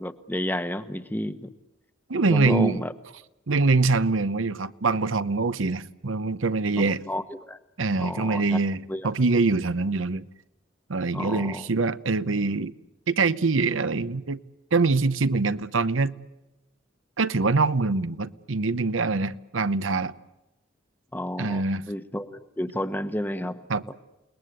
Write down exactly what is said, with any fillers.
แบบใหญ่ๆเนาะมีที่ก็เล็งโล่งๆแบบๆเล็งเล็งชานเมืองไว้อยู่ครับบางบัวทองก็โอเคนะมันมันก็ไม่ได้แย่ ต้องมองใช่ไหมเอออ๋อก็ไม่ได้ชานแย่เมืองเพราะพี่ก็อยู่แถวนั้นอยู่แล้วด้วยอะไรอย่างอ๋อเงี้ยเลยคิดว่าเออไปใกล้ๆพี่อะไรอย่างเงี้ยก็ก็มีคิดคิดเหมือนกันแต่ตอนนี้ก็ก็ถือว่านอกเมืองอยู่ก็อีกนิดนึงก็อะไรนะรามอินทราละอ๋อเอออยู่โซนอยู่โซนนั้นใช่ไหมครับครับ